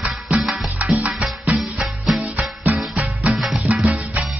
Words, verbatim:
(no speech)